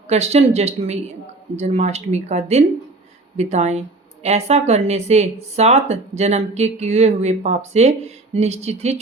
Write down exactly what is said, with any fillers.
कृष्ण जन्माष्टमी जन्माष्टमी का दिन बिताएं। ऐसा करने से सात जन्म के किए हुए पाप से निश्चित ही